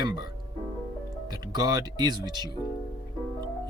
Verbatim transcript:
Remember that God is with you.